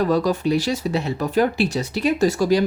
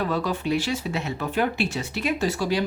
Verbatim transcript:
Work of glaciers with the help of your teachers. ठीक है, तो इसको भी हम